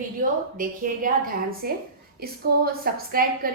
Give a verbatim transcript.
Video देखिएगा ध्यान से, इसको सब्सक्राइब करिए।